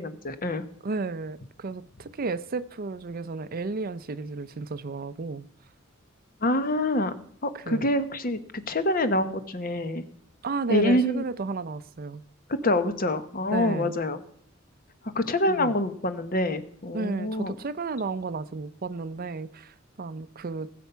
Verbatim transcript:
남자. 응. 네. 그래서 특히 에스에프 중에서는 에일리언 시리즈를 진짜 좋아하고 아, 어, 그 그게 혹시 그 최근에 나온 것 중에 아, 네네. 에일, 최근에도 하나 나왔어요. 그쵸, 그쵸. 어, 네. 맞아요. 아, 그 최근에 나온 건 그 못 봤는데, 네, 저도 오, 최근에 나온 건 아직 못 봤는데, 일단 그